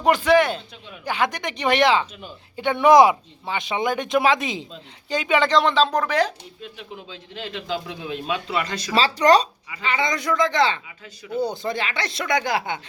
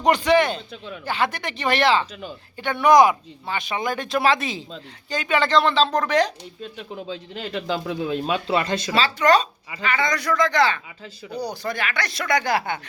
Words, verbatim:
করছে হাতিটা কি ভাইয়া এটা নর মাশাআল্লাহ এটা হচ্ছে মাদি এই পেয়ারটা কেমন দাম পড়বে এই পেয়ারটা কোনো ভাই যদি না এটার দাম পড়বে ভাই মাত্র আঠাইশশো মাত্র আঠারোশো টাকা আঠাইশশো ও সরি আঠাইশশো টাকা